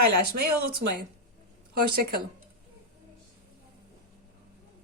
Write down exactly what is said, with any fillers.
paylaşmayı unutmayın. Hoşça kalın.